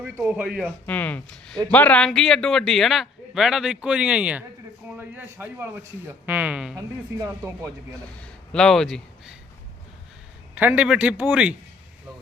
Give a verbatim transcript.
ਵੀ ਤੋਹਫਾ ਹੀ ਆ ਹੂੰ ਬਸ ਰੰਗ ਹੀ ਅੱਡੋ ਅੱਡੀ ਹੈ ਨਾ ਵੈੜਾਂ ਤਾਂ ਇੱਕੋ ਜਿਹੀਆਂ ਹੀ ਆ ਇਹ ਚੜਿੱਕੋਂ ਲਈ ਆ ਸ਼ਾਹੀਵਾਲ ਵੱਛੀ ਆ ਹੂੰ ਠੰਡੀ ਸੀਰਾਂ ਤੋਂ ਪੁੱਜ ਗਿਆ ਲਓ ਜੀ ਠੰਡੀ ਮਿੱਠੀ ਪੂਰੀ